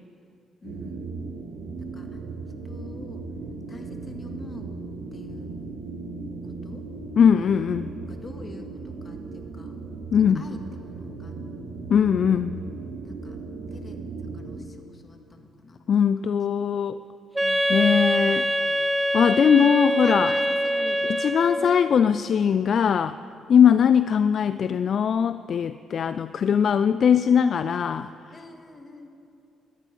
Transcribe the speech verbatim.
うん、なんか人を大切に思うっていうことうんうんがどういうことかっていうか、うん。愛ってものがうんうん。なんかテレサから教わったのかなっていうほん感じ。と。ねえ。あ、でもほら、前からさせられる。一番最後のシーンが、今何考えてるのって言って、あの車運転しながらうんうんうん